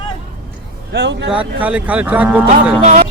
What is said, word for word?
Truck খালি খালি truck করতেছে।